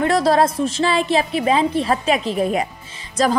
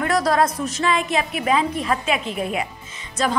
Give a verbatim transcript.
Video द्वारा सूचना है कि आपकी बहन की हत्या की गई है। जब